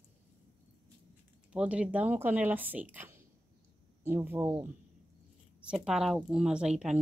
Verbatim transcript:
Podridão ou canela seca. Eu vou separar algumas aí pra mim.